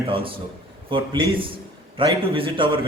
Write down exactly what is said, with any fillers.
also. For please try to visit our